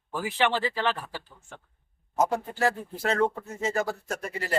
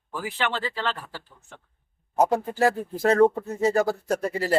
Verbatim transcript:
भविष्यामध्ये त्याला घातक ठरू शकतं. आपण कुठल्या दुसऱ्या लोकप्रतिनिधीच्या चर्चा केलेली आहे?